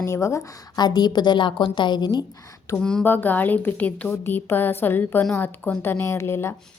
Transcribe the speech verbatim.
ನಾನು ಇವಾಗ ಆ ದೀಪದಲ್ಲಿ ಹಾಕ್ಕೊತಾ ಇದ್ದೀನಿ. ತುಂಬ ಗಾಳಿ ಬಿಟ್ಟಿತ್ತು, ದೀಪ ಸ್ವಲ್ಪನೂ ಹತ್ಕೊತಾನೇ ಇರಲಿಲ್ಲ.